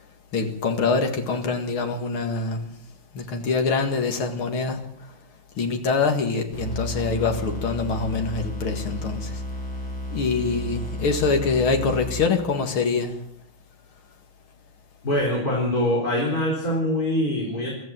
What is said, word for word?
de compradores que compran, digamos, una, una cantidad grande de esas monedas limitadas y, y entonces ahí va fluctuando más o menos el precio entonces. Y eso de que hay correcciones, ¿cómo sería? Bueno, cuando hay una alza muy, muy